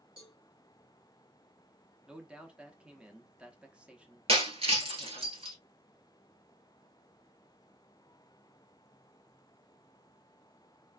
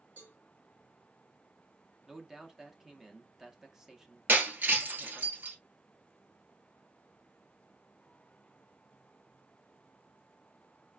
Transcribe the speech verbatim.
No doubt that came in, that vexation, that temper.